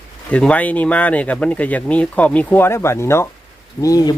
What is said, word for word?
ถึงวัยนี่มาเนี่ยกับมันก็อยากมีครอบมีครัวได้บัดนี้เนาะมี